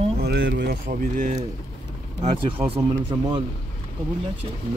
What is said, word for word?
آره رویا خوابیده هرچی خواستم منم مثلا مال قبول نکرد.